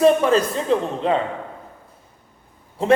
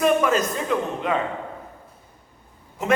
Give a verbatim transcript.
Você aparecer em algum lugar,